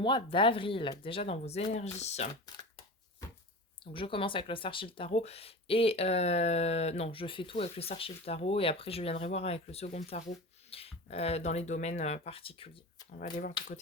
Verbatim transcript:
mois d'avril, déjà dans vos énergies. Donc je commence avec le Starchild Tarot et euh, non, je fais tout avec le Starchild Tarot et après je viendrai voir avec le second tarot euh, dans les domaines particuliers. On va aller voir du côté